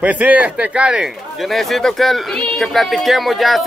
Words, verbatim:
Pues sí, este Karen, yo necesito que, que platiquemos ya.